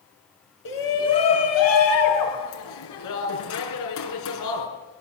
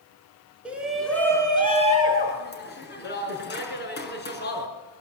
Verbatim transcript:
(no speech)